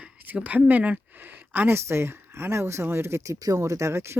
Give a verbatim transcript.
지금 판매는 안 했어요. 안 하고서 이렇게 디피용으로다가 키워